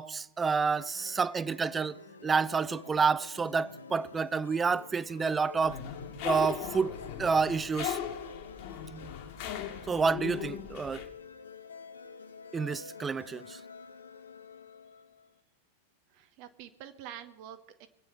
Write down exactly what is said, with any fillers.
uh, some agricultural lands also collapsed. So that particular time we are facing a lot of uh, food uh, issues. So what do you think uh, in this climate change? Yeah, people plan work